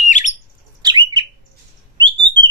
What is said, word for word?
(no speech)